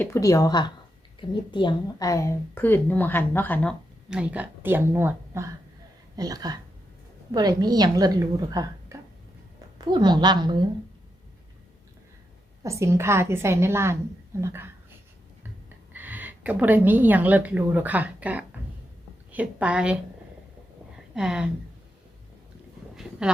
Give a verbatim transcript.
ผู้เดียวค่ะก็มีเตียงเอ่อพื้นนุ่มหันเนาะค่ะเนาะอันนี้ก็เตียงนวดเนาะนั่นแหละค่ะบ่ได้มีอย่างเลิศหรูหรอกค่ะกับพูดหมองล่างมือสินค้าที่ใส่ในร้านนั่นแหละค่ะก็บ่ได้มีอย่างเลิศหรูหรอกค่ะก็เฮ็ดไปอ่า